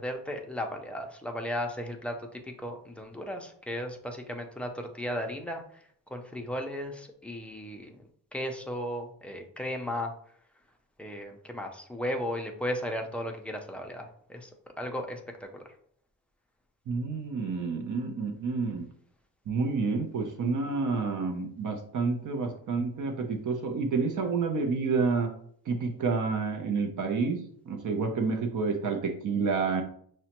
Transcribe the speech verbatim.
Hacerte las baleadas. Las baleadas es el plato típico de Honduras, que es básicamente una tortilla de harina con frijoles y queso, eh, crema, eh, ¿qué más? Huevo y le puedes agregar todo lo que quieras a la baleada. Es algo espectacular. Mm, mm, mm, mm. Muy bien, pues suena bastante, bastante apetitoso. ¿Y tenéis alguna bebida típica en el país? No sé, igual que en México está el tequila,